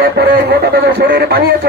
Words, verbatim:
তারপরে মোটা তাজা শরীর বানিয়েছে।